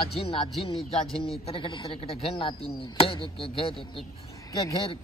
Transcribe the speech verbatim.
झिन्ना झिन्नी जा झिन्नी तेरे तेरे घेरना तीनी घेर के घेर के घेर